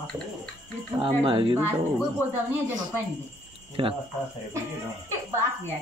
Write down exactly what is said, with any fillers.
Ah, ma gitu. Gue botolnya jangan lupa nih. Bas ya.